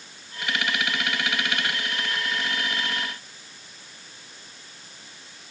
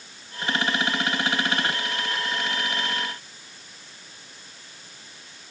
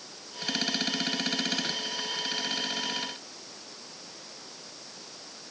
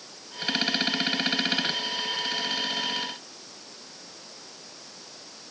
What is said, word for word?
(no speech)